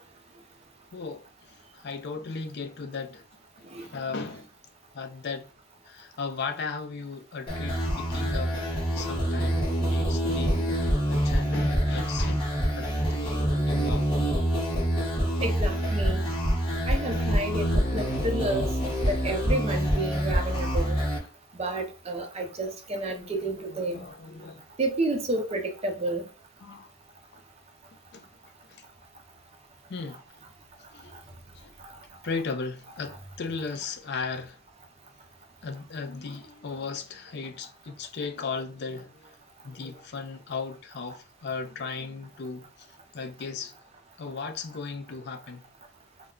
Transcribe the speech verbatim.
Oh, I totally get to that. Um, uh, that uh, what have you uh, been picking up? Sometimes it's the uh, genre itself that pull you up. Exactly. I have tried a couple of thrillers that everyone been raving about, but uh, I just cannot get into them. They feel so predictable. Hmm. Predictable. Uh, thrillers are uh, uh, the worst. It's it's take all the the fun out of uh, trying to uh, guess uh, what's going to happen.